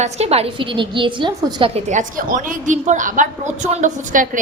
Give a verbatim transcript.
আজকে বাড়ি ফিরিনি, গিয়েছিলাম ফুচকা খেতে। আজকে অনেক দিন পর আবার প্রচন্ড ফুচকার